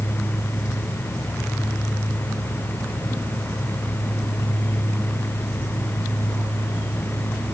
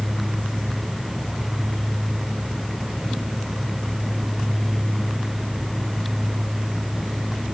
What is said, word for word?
(no speech)